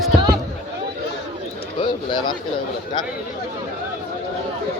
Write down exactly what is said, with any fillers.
Böyle maskele böyle.